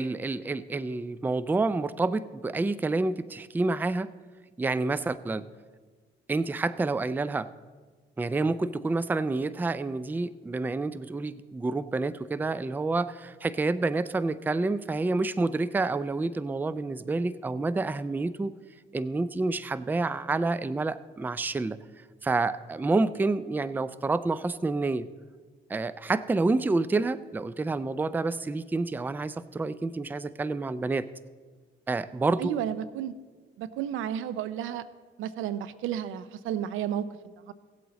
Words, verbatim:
ال ال ال الموضوع مرتبط بأي كلام أنتِ بتحكيه معاها، يعني مثلًا أنتِ حتى لو قايلة لها يعني هي ممكن تكون مثلًا نيّتها إن دي بما إن أنتِ بتقولي جروب بنات وكده، اللي هو حكايات بنات فبنتكلّم، فهي مش مُدركة أولوية الموضوع بالنسبة لِك أو مدى أهميته إن أنتِ مش حاباه على المَلأ مع الشلة، فممكن يعني لو افترضنا حُسن النية آآ حتى لو أنتِ قُلتِ لها لو قُلتِ لها الموضوع ده بس ليكِ أنتِ أو أنا عايزة آخُد رأيِك أنتِ مش عايزة أتكلّم مع البنات آآ أيوه، برضه أنا باكون باكون معاها وباقول لها مثلًا باحكي لها حصل معايا موقف النهارده